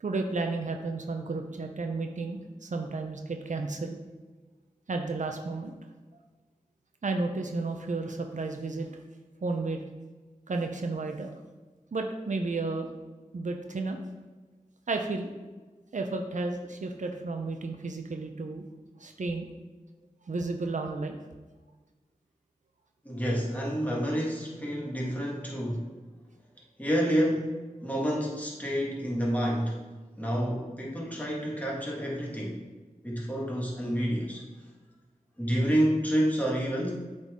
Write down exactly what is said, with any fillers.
Today planning happens on group chat and meeting sometimes get cancelled at the last moment. I noticed, you know, fewer surprise visit, phone made connection wider, but maybe a bit thinner. I feel effort has shifted from meeting physically to staying visible online. Yes, and memories feel different too. Earlier, moments stayed in the mind. Now, people try to capture everything with photos and videos. During trips or events,